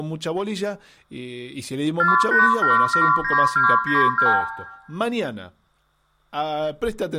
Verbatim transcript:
mucha bolilla, eh, y si le dimos mucha bolilla, bueno, hacer un poco más hincapié en todo esto. Mañana, uh, presta atención.